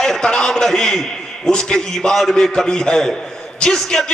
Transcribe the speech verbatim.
एहतराम नहीं, उसके ईमान में कमी है। जिसके